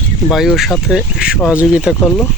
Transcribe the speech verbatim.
বায়ুর সাথে সহযোগিতা করলো।